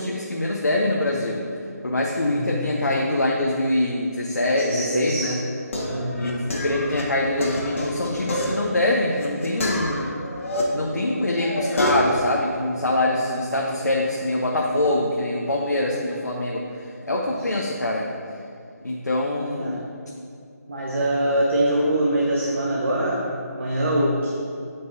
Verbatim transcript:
times que menos devem no Brasil. Por mais que o Inter tenha caído lá em dois mil e dezesseis, né? E o Grêmio tenha caído em dois mil e vinte, são times que não devem, que não tem, não tem elencos caros, sabe? Com salários estratosféricos que nem o Botafogo, que nem o Palmeiras, que nem o Flamengo. É o que eu penso, cara. Então... Mas uh, tem jogo no meio da semana agora, amanhã o